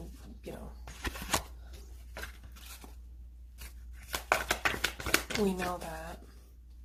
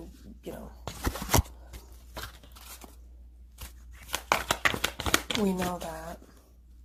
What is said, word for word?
you know, we know that.